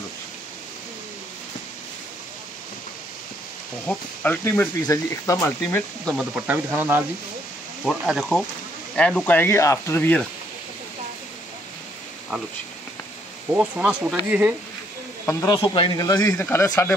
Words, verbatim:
बहुत ultimate piece है जी, एकदम अल्टीमेट। तो मैं दुपट्टा भी दिखाना नाल जी। और आ देखो ए लुक आएगी आफ्टर वियर। आ लो जी बहुत सोहना सूट है जी। ये पंद्रह सौ प्राइस निकलता सी, कल साढ़े